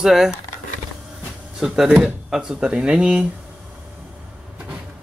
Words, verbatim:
Co tady a co tady není.